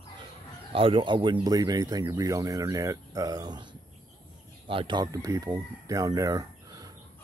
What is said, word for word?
I don't. I wouldn't believe anything you read on the internet. Uh, I talk to people down there